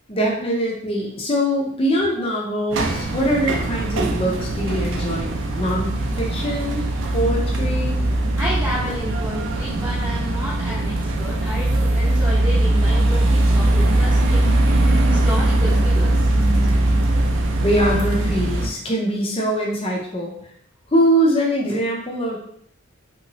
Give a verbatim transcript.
Definitely. So, beyond novels, what other kinds of books do you enjoy? Non-fiction, poetry? I dabble in poetry, but I'm not an expert. I do enjoy reading biographies of interesting historical figures. Biographies can be so insightful. Who's an example of